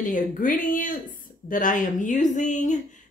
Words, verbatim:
the ingredients that I am using